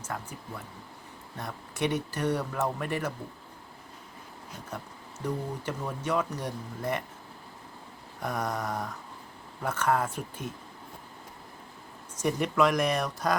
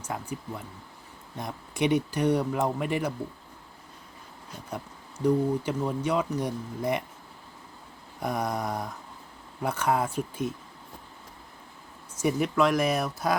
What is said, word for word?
สามสิบวันนะครับเครดิตเทอมเราไม่ได้ระบุนะครับดูจำนวนยอดเงินและราคาสุทธิเสร็จเรียบร้อยแล้วถ้า